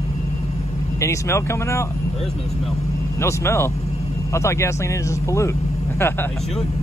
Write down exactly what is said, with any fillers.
Any smell coming out? There is no smell. No smell? I thought gasoline engines pollute. They should.